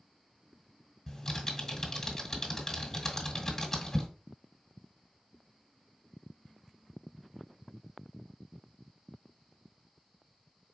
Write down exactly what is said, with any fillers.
(no speech)